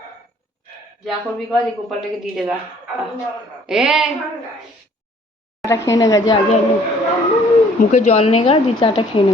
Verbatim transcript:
যা করবি কর, গোপালটাকে দিয়ে দেগা। এ চাটা খেয়ে নেগা, যা যা মুখে জল নেগা, দিয়ে চাটা খেয়ে নেগা।